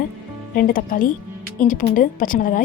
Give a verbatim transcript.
ரெண்டு தக்காளி, இஞ்சி பூண்டு, பச்சை மிளகாய்,